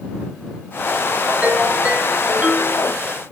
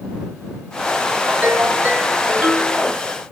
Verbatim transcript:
(no speech)